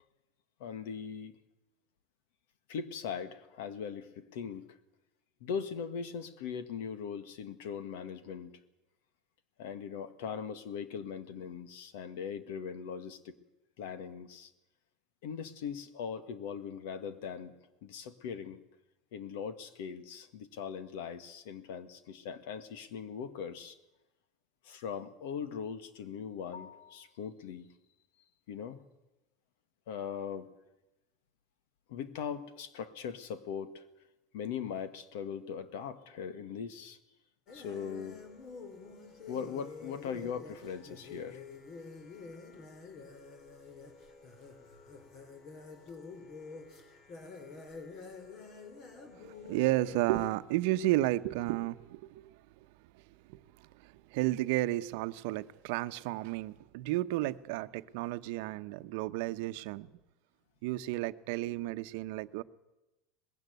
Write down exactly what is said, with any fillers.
On the flip side, as well, if you think, those innovations create new roles in drone management and you know autonomous vehicle maintenance and A I-driven logistic plannings. Industries are evolving rather than disappearing in large scales. The challenge lies in transition, transitioning workers from old roles to new one smoothly, you know, uh, without structured support, many might struggle to adapt uh, in this. So, what what what are your preferences here? Yes, uh, if you see like uh, healthcare is also like transforming due to like uh, technology and globalization. You see like telemedicine, like